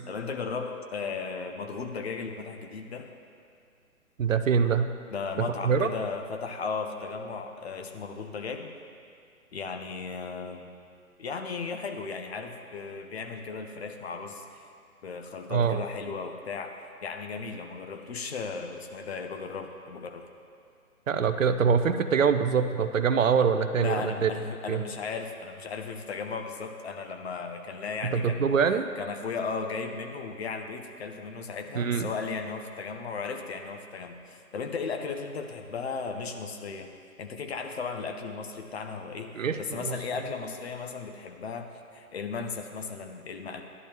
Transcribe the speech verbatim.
طب انت جربت آه، مضغوط دجاج اللي فتح جديد ده؟ ده فين ده؟ ده ده في مطعم القاهرة؟ كده فتح اه في تجمع، آه، اسمه مضغوط دجاج. يعني آه، يعني حلو، يعني عارف، آه، بيعمل كده الفراخ مع رز بخلطات كده اه. حلوة وبتاع. يعني جميل. لو ما جربتوش آه، اسمه ايه ده، يبقى جربه يبقى جربه. لا لو كده، طب هو فين في التجمع بالظبط؟ طب تجمع اول ولا تاني لا، ولا انا تالت ولا انا انا مش فين؟ عارف انا مش عارف ايه في التجمع بالظبط. انا لما كان لا انت يعني كان بتطلبه يعني؟ كان اخويا اه جايب منه وجه على البيت، فكلت منه ساعتها. بس هو قال لي امم. يعني هو في التجمع، وعرفت يعني هو في التجمع. طب انت ايه الاكلات اللي انت بتحبها مش مصريه؟ انت كده كده عارف طبعا الاكل المصري بتاعنا هو ايه. مش بس مثلا ايه مصر. اكله مصريه مثلا بتحبها؟ المنسف مثلا، المقلي.